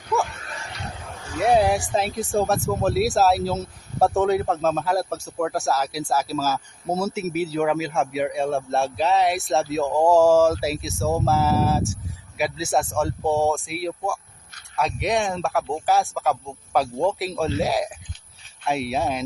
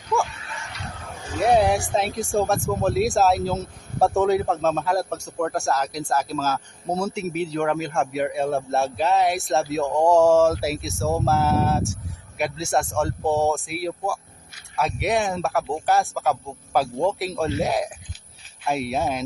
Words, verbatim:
po. Yes, thank you so much po muli sa inyong patuloy na pagmamahal at pagsuporta sa akin sa aking mga mumunting video. Ramil Javier Ella Vlog. Guys, love you all. Thank you so much. God bless us all po. See you po again. Baka bukas, baka pag-walking uli. Ayan.